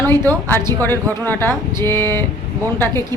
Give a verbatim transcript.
জানোই তো আরজি করের ঘটনাটা, যে বোনটাকে কি